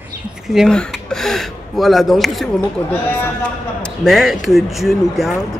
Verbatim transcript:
Excusez-moi. Voilà, donc je suis vraiment contente de ça. Mais que Dieu nous garde